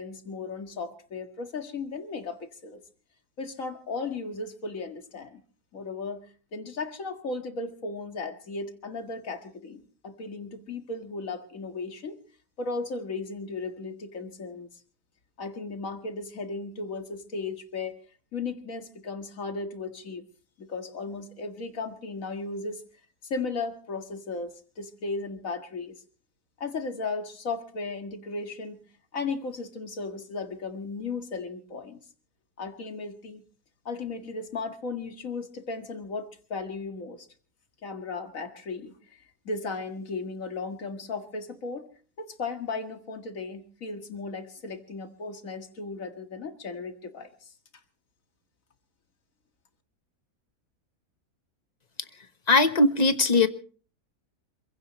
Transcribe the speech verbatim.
depends more on software processing than megapixels, which not all users fully understand. Moreover, the introduction of foldable phones adds yet another category, appealing to people who love innovation but also raising durability concerns. I think the market is heading towards a stage where uniqueness becomes harder to achieve because almost every company now uses similar processors, displays, and batteries. As a result, software integration and ecosystem services are becoming new selling points. Ultimately, ultimately, the smartphone you choose depends on what value you most: camera, battery, design, gaming, or long term software support. That's why buying a phone today feels more like selecting a personalized tool rather than a generic device. I completely